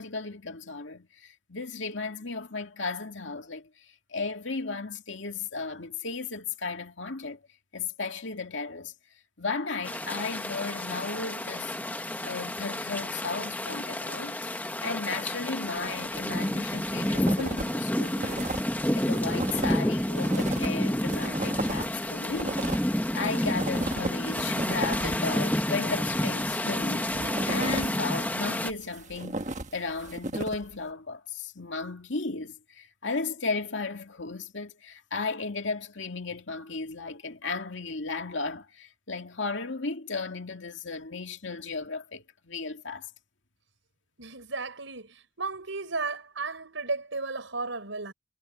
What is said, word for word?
psychologically becomes horror. This reminds me of my cousin's house. Like everyone stays, uh, I mean, says it's kind of haunted, especially the terrace. One night I heard loud this uh, thud thud sounds from the kitchen, and naturally my imagination created full costume in a white sari and dramatic hairstyle. I gathered courage, grabbed a doll, went upstairs and found monkeys jumping around and throwing flower pots. Monkeys! I was terrified, of course, but I ended up screaming at monkeys like an angry landlord. Like horror movie turned into this uh, National Geographic real fast. Exactly. Monkeys are unpredictable horror villains.